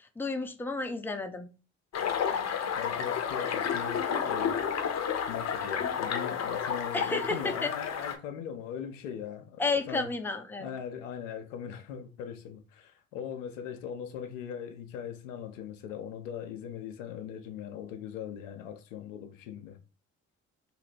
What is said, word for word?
Duymuştum ama izlemedim. El Camino mu? Öyle bir şey ya. El Tamam. Camino. Evet. El, aynen El Camino karıştırdım. O mesela işte ondan sonraki hikaye- hikayesini anlatıyor mesela. Onu da izlemediysen öneririm yani. O da güzeldi yani. Aksiyon dolu bir filmdi.